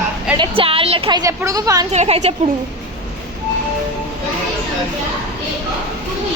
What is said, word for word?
ଏଟା ଚାର ଲେଖା ହେଇଛି ଏପଟକୁ ପାଞ୍ଚ ଲେଖା ହେଇଛି ଏପଟକୁ